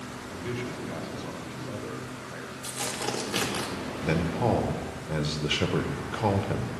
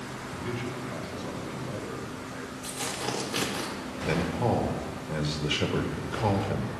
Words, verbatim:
Then Paul, as the shepherd called him,